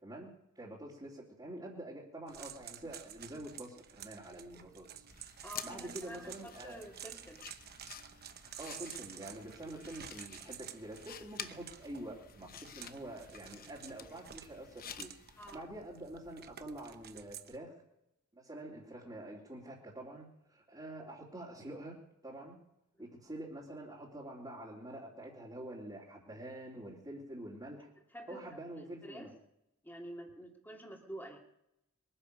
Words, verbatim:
تمام، هي البطاطس لسه بتتعمل، ابدا أج... طبعا اه يعني نزود بصل كمان على البطاطس. اه بعد كده مثلا فلفل، اه فلفل يعني بتعمل فلفل في الحته الكبيره، الفلفل ممكن تحطه في اي وقت، ما اعتقدش ان هو يعني قبل او بعد مش هيأثر كتير. آه. بعديها ابدا مثلا اطلع الفراخ، مثلا الفراخ ما تكون فكه طبعا، احطها اسلقها طبعا، تتسلق مثلا، احط طبعا بقى على المرقه بتاعتها اللي هو الحبهان والفلفل والملح. بتحب هو حبهان وفلفل الفراخ يعني ما تكونش مسلوقه يعني؟